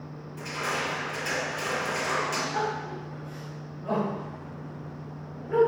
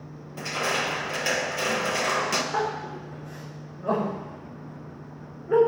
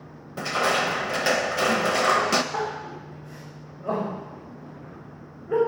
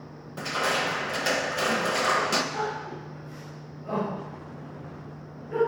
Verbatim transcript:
(no speech)